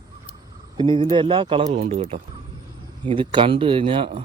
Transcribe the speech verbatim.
പിന്നെ ഇതിൻ്റെ എല്ലാ കളറും ഉണ്ട് കേട്ടോ. ഇത് കണ്ടു കഴിഞ്ഞാൽ